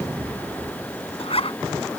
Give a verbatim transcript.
(no speech)